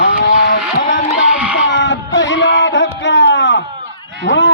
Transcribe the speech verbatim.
फलंदाज पहिला धक्का